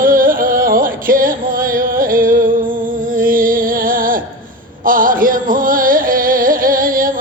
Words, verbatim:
Kim